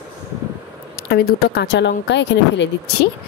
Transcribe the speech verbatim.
আমি দুটো কাঁচা লঙ্কা এখানে ফেলে দিচ্ছি।